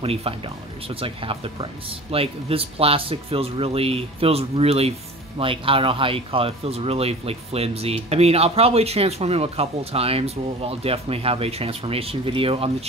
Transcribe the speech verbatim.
twenty-five dollars, so it's like half the price. Like, this plastic feels really, feels really, like, I don't know how you call it, it feels really, like, flimsy. I mean, I'll probably transform him a couple times. We'll, I'll definitely have a transformation video on the channel.